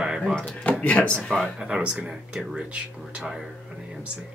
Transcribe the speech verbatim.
I bought it. Yeah. Yes. I thought I thought I was gonna get rich and retire on A M C.